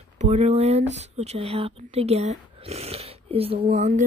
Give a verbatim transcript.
Borderlands, which I happen to get, is the longest